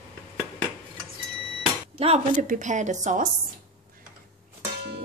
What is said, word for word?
Now I'm going to prepare the sauce.